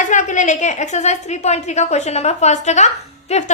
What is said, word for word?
मैं आपके लिए लेके एक्सरसाइज थ्री पॉइंट थ्री का क्वेश्चन नंबर फर्स्ट का फिफ्थ